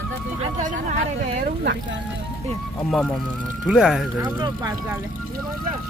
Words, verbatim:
आम्मा ठुलै आयो